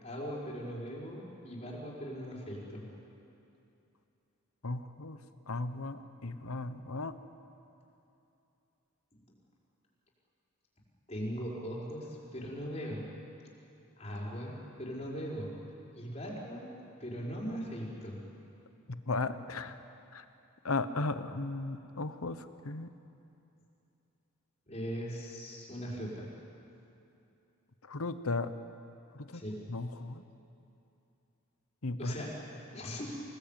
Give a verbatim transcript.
Agua pero no bebo y barba pero no me afeito. Ojos, agua y barba. Tengo ojos pero no veo. Agua pero no bebo. Y barba pero no me afeito. What? Ah, ah, mm, ojos que... Es una fruta. Fruta. Fruta Sí. con ojos. Y O sea, barba.